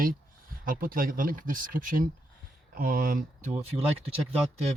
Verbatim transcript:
I'll put like the link in the description um to if you like to check that uh,